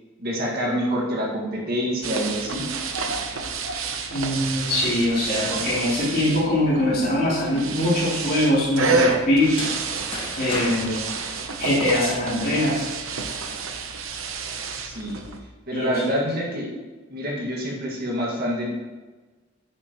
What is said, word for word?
de sacar mejor que la competencia y así. Mm, sí, o sea, porque en ese tiempo como que comenzaron a salir muchos juegos, como el Speed, eh, G T A San Andreas. Sí, pero la Y verdad, mira que, mira que yo siempre he sido más fan del